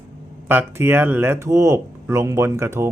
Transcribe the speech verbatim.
ปักเทียนและธูปลงบนกระทง